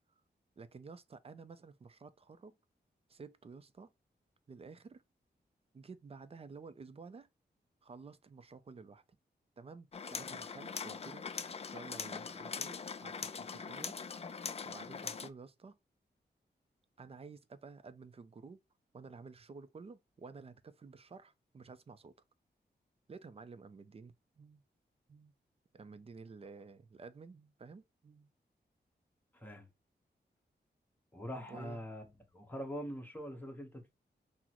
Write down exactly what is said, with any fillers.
لكن يا اسطى انا مثلا في مشروع التخرج سبته يا اسطى للاخر. جيت بعدها اللي هو الاسبوع ده خلصت المشروع كله لوحدي. تمام، ساعتها دخلت قلت له يلا يا مشروع وبعدين قلت له يا اسطى انا عايز ابقى ادمن في الجروب، وانا اللي عامل الشغل كله، وانا اللي هتكفل بالشرح ومش هسمع صوتك. لقيتها يا معلم قام مديني قام مديني ال- الادمن، فاهم؟ فاهم. وراح و آه، وخرج هو من المشروع ولا سابك انت؟